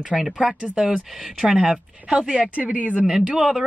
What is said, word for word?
trying to practice those, trying to have healthy activities and, and do all the